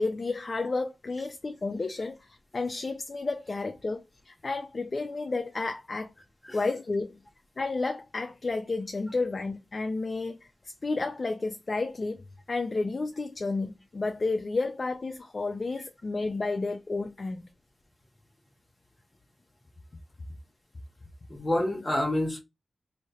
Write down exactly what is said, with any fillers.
where the hard work creates the foundation and shapes me the character and prepare me that I act wisely and luck act like a gentle wind and may speed up like a slightly and reduce the journey, but the real path is always made by their own hand. One uh, means